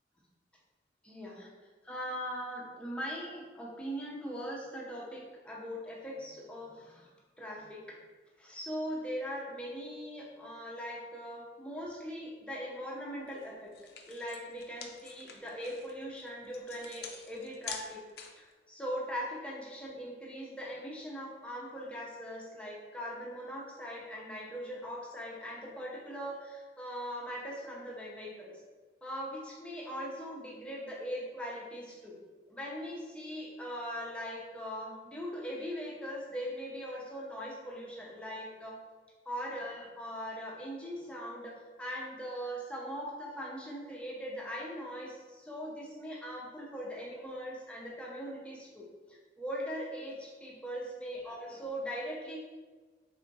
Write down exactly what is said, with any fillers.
Yeah. Um, my opinion towards the topic about effects of traffic. So there are many, uh, like uh, mostly the environmental effect. Like we can see the air pollution due to an a- heavy traffic. So traffic congestion increase the emission of harmful gases like carbon monoxide and nitrogen oxide and the particular uh, matters from the ve- vehicles, uh, which may also degrade the air qualities too. When we see uh, like uh, due to heavy vehicles, there may be also noise pollution like uh, horror or uh, engine sound and the some of the function created the high noise, so this may harmful for the animals and the communities too. Older age peoples may also directly